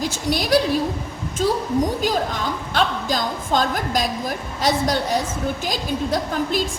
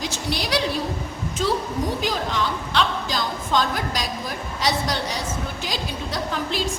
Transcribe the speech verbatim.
which enable you to move your arm up, down, forward, backward, as well as rotate into the complete